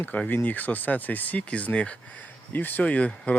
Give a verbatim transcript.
Він їх сосе, цей сік із них, і все, і